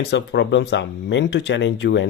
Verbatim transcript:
kinds of problems are meant to challenge you and